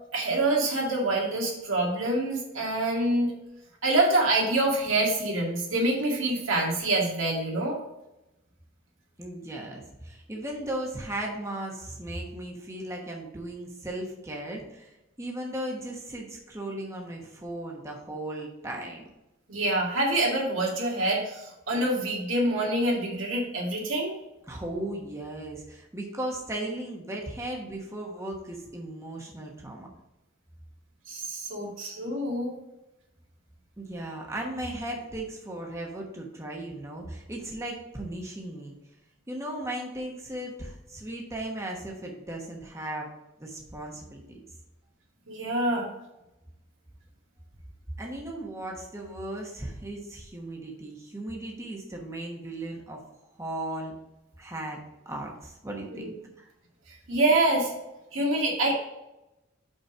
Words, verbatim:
Hairs have the wildest problems, and I love the idea of hair serums. They make me feel fancy as well, you know. Yes, even those hat masks make me feel like I'm doing self care, even though I just sit scrolling on my phone the whole time. Yeah, have you ever washed your hair on a weekday morning and regretted everything? Oh, yes, because styling wet hair before work is emotional trauma. So true. Yeah, and my hair takes forever to dry, you know. It's like punishing me. You know, mine takes it sweet time as if it doesn't have responsibilities. Yeah, And you know what's the worst? It's humidity. Humidity is the main villain of all hair arcs. What do you think? yes, humidity. I